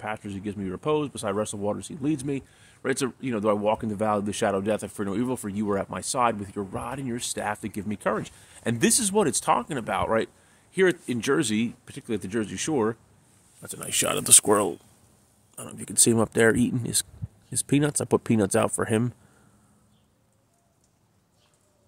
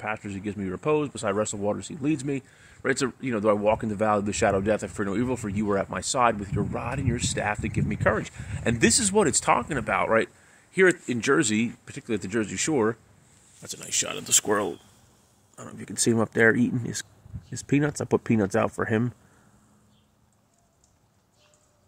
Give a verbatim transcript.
pastures, he gives me repose. Beside restful waters, he leads me. Right? It's a, you know, though I walk in the valley of the shadow of death, I fear no evil, for you are at my side with your rod and your staff that give me courage. And this is what it's talking about, right? Here in Jersey, particularly at the Jersey Shore, that's a nice shot of the squirrel. I don't know if you can see him up there eating his, his peanuts. I put peanuts out for him.